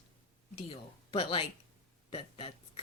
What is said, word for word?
deal. But like that that's